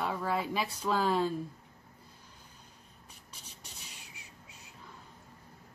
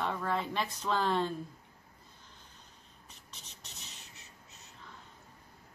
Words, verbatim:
All right, next one.